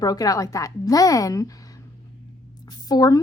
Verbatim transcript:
broke it out like that. Then for